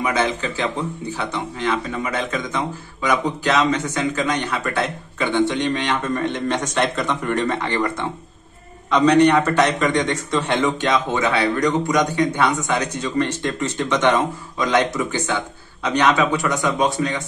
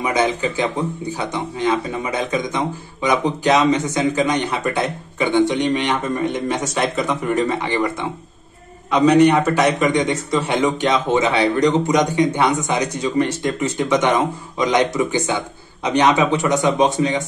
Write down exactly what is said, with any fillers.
Number dial करके आपको दिखाता हूँ। मैं यहाँ पे नंबर डायल कर देता हूँ और आपको क्या मैसेज सेंड करना है यहाँ पे टाइप कर देना। चलिए मैं यहाँ पे मैसेज टाइप करता हूँ, फिर वीडियो में आगे बढ़ता हूँ। अब मैंने यहाँ पे टाइप कर दिया, देख सकते हो हेलो क्या हो रहा है। वीडियो को पूरा देखें ध्यान से, सारी चीजों को मैं स्टेप टू स्टेप बता रहा हूँ और लाइव प्रूफ के साथ। अब यहाँ पे आपको छोटा सा बॉक्स मिलेगा,